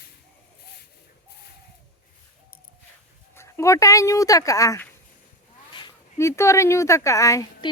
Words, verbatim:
Gota nyu ta ka. Nito re nyu ta ka ai.